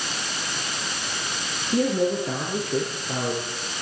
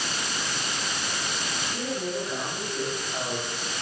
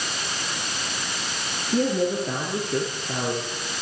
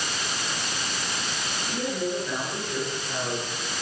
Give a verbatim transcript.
He has never found a church out